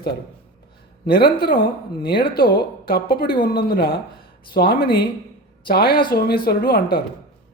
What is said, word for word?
చేస్తారు. నిరంతరం నీడతో కప్పబడి ఉన్నందున స్వామిని ఛాయా సోమేశ్వరుడు అంటారు.